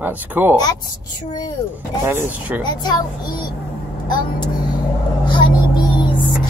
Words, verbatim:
That's cool. That's true. That's, that is true. That's how eat, um, honeybees